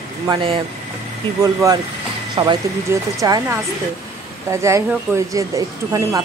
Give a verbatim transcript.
মানে কি বলবো আর, সবাই তো ভিডিওতে চায় না আসতে। তা যাই হোক, ওই যে একটুখানি